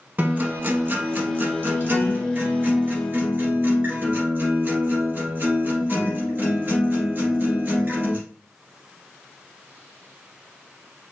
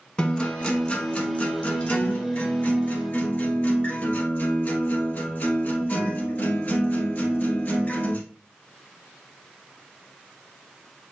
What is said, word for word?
(no speech)